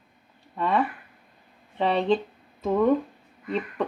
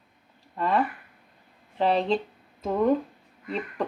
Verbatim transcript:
a right to ip.